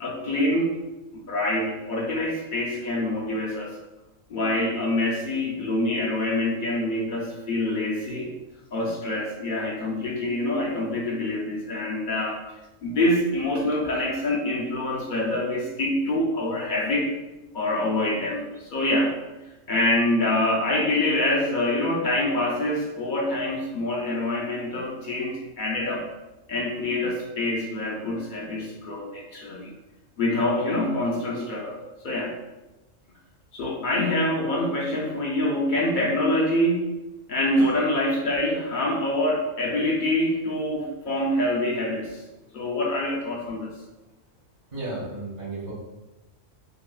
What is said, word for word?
A clean, bright, organized space can motivate us, while a messy, gloomy environment can make us feel lazy or stressed. Yeah, I completely, you know, I completely believe this. And uh, this emotional connection influence whether we stick to our habit or avoid them. So yeah, and uh, I believe as uh, you know time passes over time, small environmental change added up and create a space where good habits grow naturally without you know constant struggle. So yeah, so I have one question for you: can technology and modern lifestyle harm our ability to form healthy habits? So what are your thoughts on this? Yeah, mm, thank you for